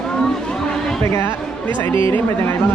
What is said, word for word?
เป็นไงฮะนิสัยดีนี่เป็นยังไงบ้าง